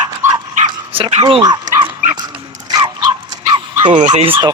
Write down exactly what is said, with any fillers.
Sarap bro. Oh, nasa in-stock.